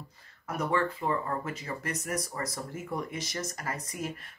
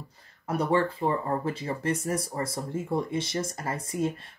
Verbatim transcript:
on the work floor or with your business or some legal issues, and I see